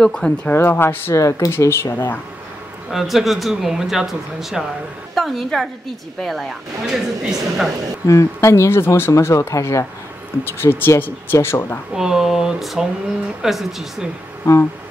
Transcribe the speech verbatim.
这个捆蹄儿的话是跟谁学的呀？呃，这个是我们家祖传下来的。到您这儿是第几辈了呀？我这是第四代。嗯，那您是从什么时候开始，就是接接手的？我从二十几岁。嗯。